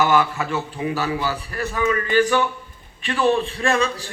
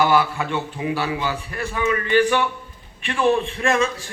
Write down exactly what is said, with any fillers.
나와 가족 종단과 세상을 위해서 기도 수량